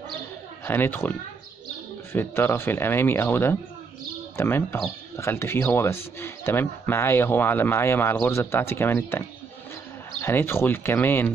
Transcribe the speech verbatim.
هندخل في الطرف الامامي اهو ده تمام اهو، دخلت فيه هو بس تمام. معايا هو على معايا مع الغرزة بتاعتي كمان التانية. هندخل كمان